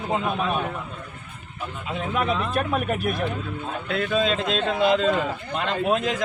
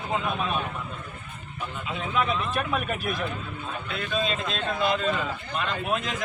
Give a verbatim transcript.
అసలు ఇందాక ఇచ్చాడు మళ్ళీ కట్ చేశాడు. చేయటం ఇటు చేయటం కాదు, మనం ఫోన్ చేసి